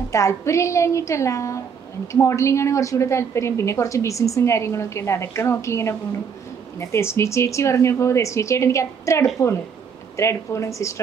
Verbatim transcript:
താല്പര്യമില്ലാഞ്ഞിട്ടല്ല, എനിക്ക് മോഡലിംഗ് ആണ് കുറച്ചുകൂടി താല്പര്യം. പിന്നെ കുറച്ച് ബിസിനസ്സും കാര്യങ്ങളൊക്കെ ഉണ്ട്, അതൊക്കെ നോക്കി ഇങ്ങനെ പോണു. പിന്നെ തെസ്നി ചേച്ചി പറഞ്ഞപ്പോൾ തെസ്നി ചേച്ചി എനിക്ക് അത്ര അടുപ്പമാണ് അത്ര അടുപ്പമാണ് സിസ്റ്റർ